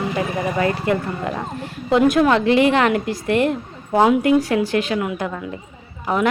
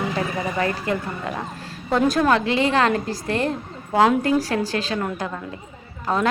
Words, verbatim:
ఉంటుంది కదా, బయటికి వెళ్తాం కదా, కొంచెం అగ్లీగా అనిపిస్తే వామిటింగ్ సెన్సేషన్ ఉంటుందండి. అవునా?